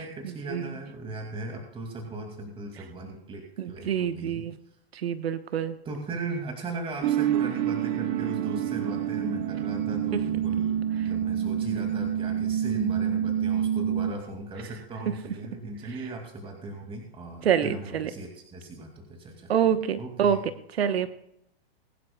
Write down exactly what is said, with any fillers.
फिर से याद जी, आया याद है, अब तो सब बहुत सिंपल, सब वन क्लिक जी, लाइक होती जी, है। जी, बिल्कुल। तो फिर अच्छा लगा आपसे पुरानी बातें करके, उस दोस्त से बातें मैं कर रहा था तो बिल्कुल मतलब मैं सोच ही रहा था क्या किससे इन बारे में बताऊं, उसको दोबारा फोन कर सकता हूँ उसके लिए, लेकिन चलिए आपसे बातें हो गई और फिर चलिए, हम चलिए। किसी ऐसी बातों पे चर्चा करेंगे। Okay, okay. ओके, चलिए।